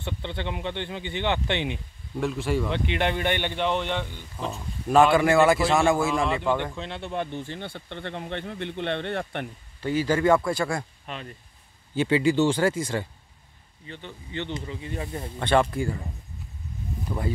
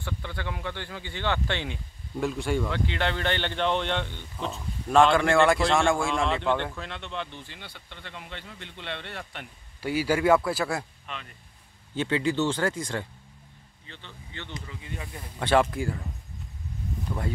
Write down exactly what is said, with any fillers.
सत्तर से कम का तो इसमें किसी का आता ही नहीं। बिल्कुल सही बात, कीड़ा वीड़ा ही लग जाओ या कुछ हाँ, ना करने वाला किसान है वही ना ले पावे। देखो ना तो बात दूसरी ना, सत्तर से कम का इसमें बिल्कुल एवरेज आता नहीं। तो इधर भी आपका चक है? हाँ जी। ये पेडी दूसरा है तीसरा है? ये तो ये दूसरों की आगे है। अच्छा आपकी इधर है। तो भाई